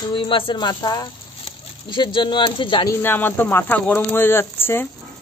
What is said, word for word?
রুই মাছের মাথা কিসের জন্য আনছে জানি না, আমার তো মাথা গরম হয়ে যাচ্ছে।